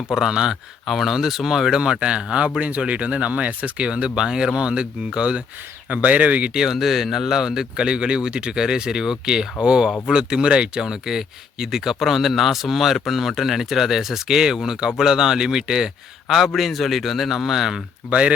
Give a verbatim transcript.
போடுறானா அவனை வந்து சும்மா விட மாட்டேன் அப்படின்னு சொல்லிட்டு வந்து நம்ம எஸ்எஸ்கே வந்து பயங்கரமாக வந்து கௌத பைரவிக்கிட்டே வந்து நல்லா வந்து கழுவி கழுவி ஊற்றிட்டுருக்காரு. சரி ஓகே, ஓ அவ்வளோ திமிராயிடுச்சு அவனுக்கு, இதுக்கப்புறம் வந்து நான் சும்மா இருப்பேன்னு மட்டும் நினச்சிடாத எஸ்எஸ்கே, உனக்கு அவ்வளோதான் லிமிட்டு அப்படின்னு சொல்லிட்டு வந்து நம்ம பைரவி